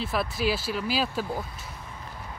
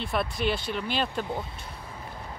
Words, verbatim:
ungefär tre kilometer bort.